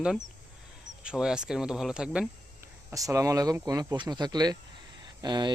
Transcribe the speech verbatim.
সবাই আজকের মতো ভালো থাকবেন। আসসালামু আলাইকুম। কোনো প্রশ্ন থাকলে